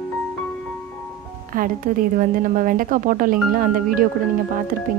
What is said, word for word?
அடுத்தது இது வந்து நம்ம வெண்டைக்காய் போட்டோம் இல்லைங்களா, அந்த வீடியோ கூட நீங்கள் பார்த்துருப்பீங்க.